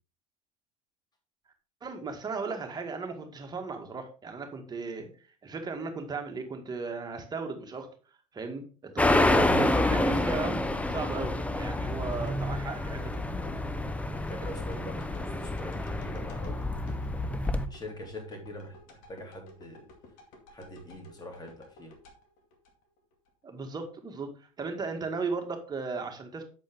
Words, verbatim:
أنا- بس انا هقول لك على حاجه، انا ما كنتش هصنع بصراحه، يعني انا كنت، الفكره ان انا كنت هعمل ايه، كنت هستورد مش اكتر. فاهمني؟ التصنيع ده خالص ده اصلا صعب قوي بصراحه، يعني هو انت معاك حق يعني. خلاص والله، مفيش مشكلة معاك. شركة شركة كبيرة محتاجة حد حد تقيل بصراحة يبدأ فيها. بالظبط بالظبط. طب انت انت ناوي برضك آه، عشان تفتح